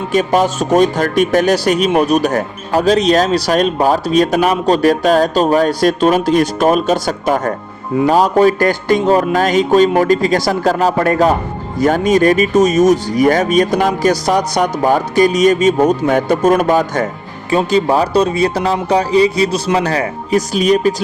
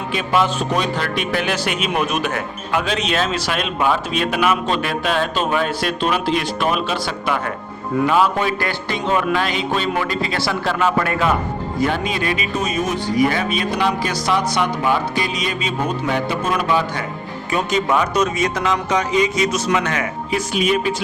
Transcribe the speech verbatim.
के पास सुकोई थर्टी पहले से ही मौजूद है। अगर यह मिसाइल भारत वियतनाम को देता है तो वह इसे तुरंत इंस्टॉल कर सकता है। ना कोई टेस्टिंग और ना ही कोई मॉडिफिकेशन करना पड़ेगा, यानी रेडी टू यूज। यह वियतनाम के साथ साथ भारत के लिए भी बहुत महत्वपूर्ण बात है, क्योंकि भारत और वियतनाम का एक ही दुश्मन है। इसलिए पिछले